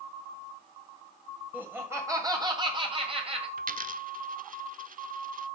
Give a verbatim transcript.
(no speech)